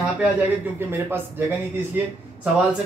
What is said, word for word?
यहाँ पे आ जाएगा, क्योंकि मेरे पास जगह नहीं थी इसलिए सवाल से